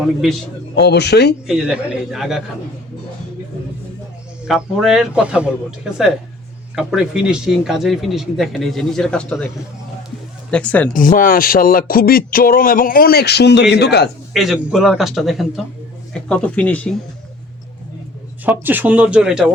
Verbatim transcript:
অনেক বেশি অবশ্যই। এই যে দেখেন এই যে আগা খান, কাপড়ের কথা বলবো ঠিক আছে, কাপড়ের ফিনিশিং, কাজের ফিনিশিং দেখেন, এই যে নিচের কাজটা দেখেন, দেখছেন মাশাআল্লাহ খুবই চরম এবং অনেক সুন্দর কিন্তু কাজ। এই যে গলার কাজটা দেখেন তো কত ফিনিশিং, সবচেয়ে সৌন্দর্য এটা।